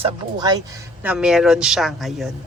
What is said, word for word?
sa buhay na meron siya ngayon.